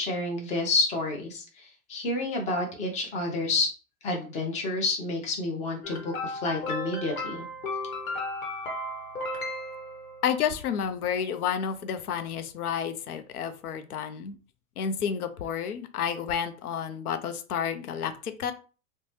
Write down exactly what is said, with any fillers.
sharing these stories. Hearing about each other's adventures makes me want to book a flight immediately. I just remembered one of the funniest rides I've ever done. In Singapore, I went on Battlestar Galactica.